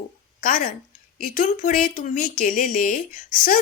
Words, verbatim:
कारण इथून पुढे तुम्ही केलेले सर्व